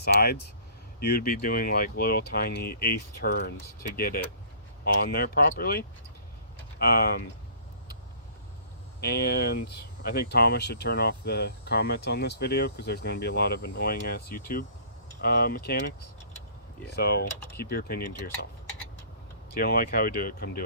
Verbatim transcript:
sides, you would be doing like little tiny eighth turns to get it on there properly. Um, and I think Thomas should turn off the comments on this video because there's going to be a lot of annoying ass YouTube uh, mechanics. Yeah. So keep your opinion to yourself. If you don't like how we do it, come do it.